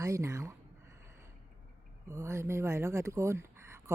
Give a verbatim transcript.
ไปหนาวโอ้ยไม่ไหวแล้วค่ะทุกคน